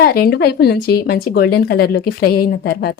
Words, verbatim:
రెండు వైపుల నుంచి మంచి గోల్డెన్ కలర్లోకి ఫ్రై అయిన తర్వాత